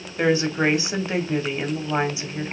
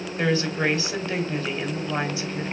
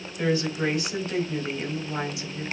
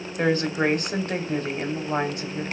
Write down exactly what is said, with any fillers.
There is a grace and dignity in the lines of your